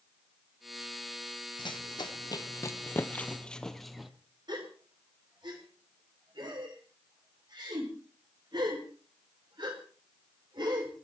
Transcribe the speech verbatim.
(no speech)